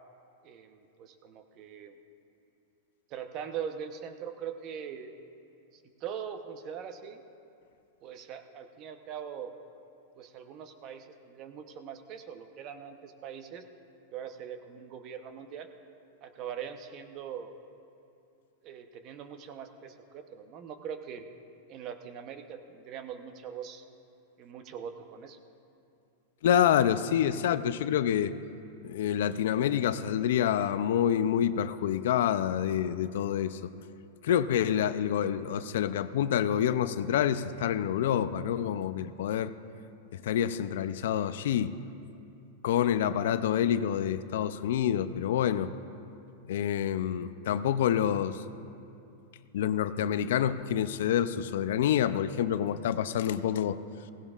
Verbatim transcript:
eh, pues como que tratando desde el centro, creo que si todo funcionara así, pues a- al fin y al cabo, pues algunos países tendrían mucho más peso, lo que eran antes países, que ahora sería como un gobierno mundial, acabarían siendo, eh, teniendo mucho más peso que otros, ¿no? No creo que en Latinoamérica tendríamos mucha voz y mucho voto con eso. Claro, sí, exacto. Yo creo que eh, Latinoamérica saldría muy, muy perjudicada de, de todo eso. Creo que la- el, go- el- o sea, lo que apunta al gobierno central es estar en Europa, ¿no? Como que el poder estaría centralizado allí, con el aparato bélico de Estados Unidos, pero bueno, eh, tampoco los, los norteamericanos quieren ceder su soberanía, por ejemplo, como está pasando un poco